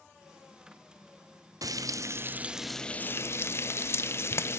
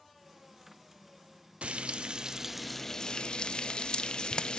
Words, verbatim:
(no speech)